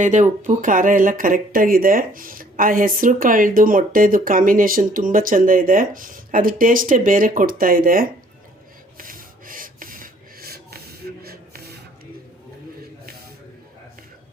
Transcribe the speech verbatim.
ಇದೆ. ಉಪ್ಪು ಖಾರ ಎಲ್ಲ ಕರೆಕ್ಟಾಗಿದೆ. ಆ ಹೆಸರು ಕಾಳ್ದು ಮೊಟ್ಟೆದು ಕಾಂಬಿನೇಷನ್ ತುಂಬ ಚೆಂದ ಇದೆ. ಅದು ಟೇಸ್ಟೇ ಬೇರೆ ಕೊಡ್ತಾ ಇದೆ.